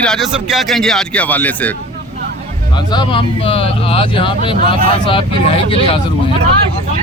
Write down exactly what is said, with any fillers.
राजा साहब क्या कहेंगे आज के हवाले से? खान साहब, हम आज यहाँ पे इमरान खान साहब की रिहाई के लिए हाजिर हुए हैं।